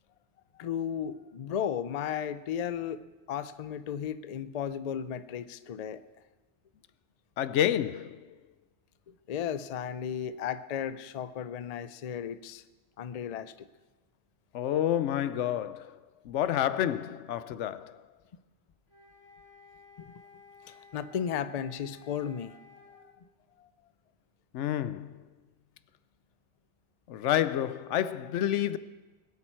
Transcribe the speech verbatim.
True, bro. My T L asked me to hit impossible metrics today. Again, Yes, and he acted shocked when I said it's unrealistic. oh my god. What happened after that? Nothing happened. She scolded me. Hmm. Right, bro. I believe